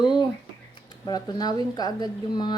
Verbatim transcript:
So, para tunawin ka agad yung mga